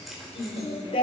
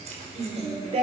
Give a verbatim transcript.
(no speech)